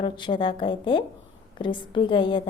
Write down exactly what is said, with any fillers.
వచ్చేదాకా అయితే క్రిస్పీగా అయ్యేదాకా